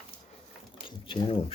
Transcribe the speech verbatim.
Kepçeye ne olmuş?